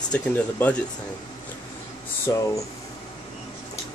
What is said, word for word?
sticking to the budget thing. So